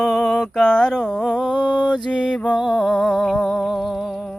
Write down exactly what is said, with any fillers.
কারো জীবন।